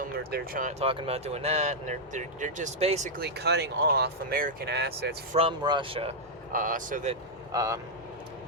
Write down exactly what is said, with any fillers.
Or they're trying talking about doing that, and they're, they're they're just basically cutting off American assets from Russia, uh, so that um,